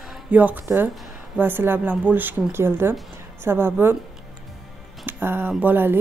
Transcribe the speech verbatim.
yoqdi va sizlar bilan bo'lishkim keldi. Sababi bolali